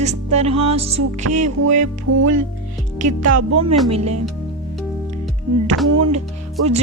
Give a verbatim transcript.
जिस तरह सूखे हुए फूल किताबों में मिले, ढूंढ